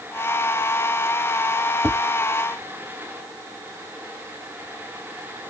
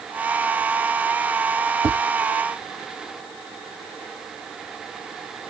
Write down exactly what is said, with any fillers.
(no speech)